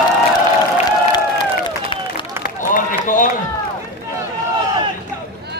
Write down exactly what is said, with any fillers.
और एक और